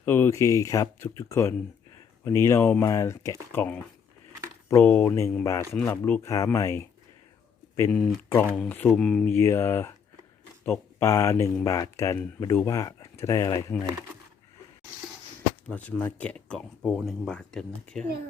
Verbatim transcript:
โอเคครับทุกๆคนวันนี้เรามาแกะกล่องโปรหนึ่งบาทสำหรับลูกค้าใหม่เป็นกล่องซุ่มเหยื่อตกปลาหนึ่งบาทกันมาดูว่าจะได้อะไรข้างในเราจะมาแกะกล่องโปรหนึ่งบาทกันนะครับ